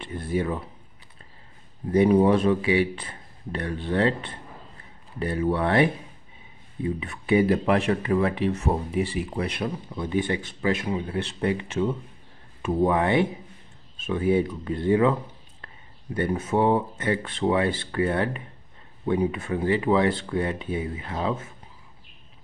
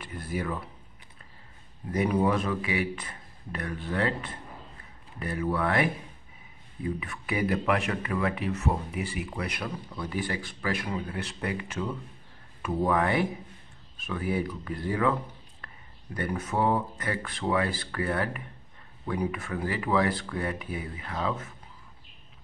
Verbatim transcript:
is zero. Then we also get del z, del y. You get the partial derivative of this equation or this expression with respect to to y. So here it will be zero. Then four x y squared. When you differentiate y squared, here we have